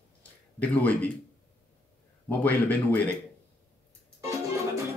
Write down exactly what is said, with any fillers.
déglu woy bi ma boy la benn woy rek